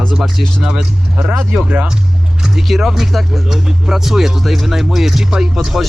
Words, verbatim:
A zobaczcie, jeszcze nawet radio gra i kierownik tak pracuje, tutaj wynajmuje jeepa i podwozi